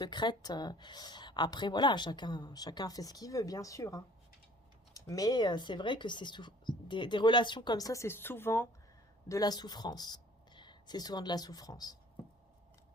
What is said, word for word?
secrète. Après, voilà, chacun, chacun fait ce qu'il veut, bien sûr. Hein. Mais euh, c'est vrai que c'est des, des relations comme ça, c'est souvent de la souffrance. C'est souvent de la souffrance.